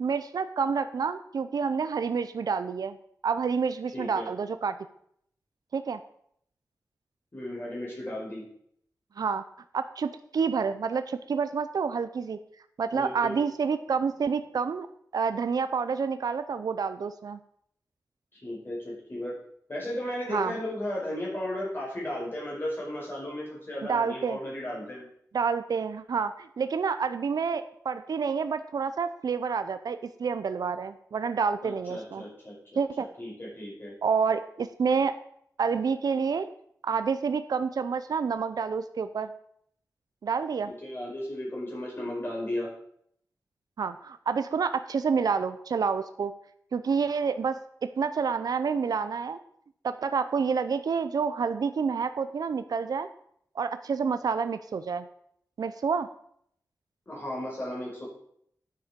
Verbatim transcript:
मिर्च ना कम रखना क्योंकि हमने हरी मिर्च भी डाली है। अब हरी मिर्च भी इसमें ठीक है। डाल दो जो काटी। ठीक है। हम्म हरी मिर्च भी डाल दी। हाँ अब चुटकी भर, मतलब चुटकी भर समझते हो, हल्की सी, मतलब बिल्कुल। आधी से भी कम से भी कम अ, धनिया पाउडर जो निकाला था वो डाल दो उसमें। ठीक है चुटकी भर। वैसे तो मैंने देखा है हाँ लोग हाँ, धनिया पाउडर काफी डालते हैं, मतलब सब मसालों में सबसे ज्यादा धनिया डालते हैं, पाउडर ही डालते हैं। डालते हैं हाँ। लेकिन ना अरबी में पड़ती नहीं है, बट थोड़ा सा फ्लेवर आ जाता है इसलिए हम डलवा रहे हैं, वरना डालते नहीं है अच्छा उसमें। अच्छा अच्छा अच्छा ठीक अच्छा, है। ठीक है ठीक है। और इसमें अरबी के लिए आधे से भी कम चम्मच ना नमक डालो उसके ऊपर। डाल दिया। ठीक है आधे से भी कम चम्मच नमक डाल दिया। हाँ अब इसको ना अच्छे से मिला लो, चलाओ उसको, क्योंकि ये बस इतना चलाना है, हमें मिलाना है तब तक आपको ये लगे कि जो हल्दी की महक होती है ना निकल जाए और अच्छे से मसाला मिक्स हो जाए। मिक्स हुआ। हाँ मसाला मिक्स हो।